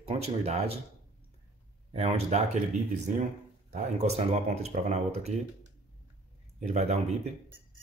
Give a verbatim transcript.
continuidade, é onde dá aquele bipzinho, tá? Encostando uma ponta de prova na outra aqui, ele vai dar um bip.